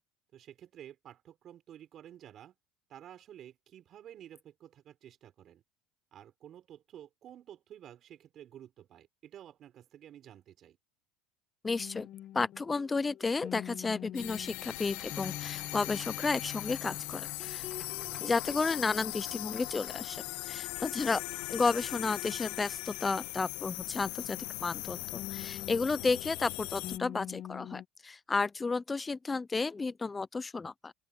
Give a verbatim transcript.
তো সেক্ষেত্রে পাঠ্যক্রম তৈরি করেন যারা, তারা আসলে কিভাবে নিরপেক্ষ থাকার চেষ্টা করেন? আর কোন তথ্য, কোন তথ্যই বা সেক্ষেত্রে গুরুত্ব পায়? এটাও আপনার কাছ থেকে আমি জানতে চাই। নিশ্চয়ই। পাঠ্যক্রম তৈরিতে দেখা যায় বিভিন্ন শিক্ষাবিদ এবং গবেষকরা একসঙ্গে কাজ করেন, যাতে করে নানান দৃষ্টিভঙ্গি চলে আসে। তাছাড়া গবেষণা, দেশের ব্যস্ততা, তারপর হচ্ছে আন্তর্জাতিক মানদণ্ড, এগুলো দেখে তারপর তথ্যটা বাছাই করা হয়। আর চূড়ান্ত সিদ্ধান্তে ভিন্ন মত শোনা হয়।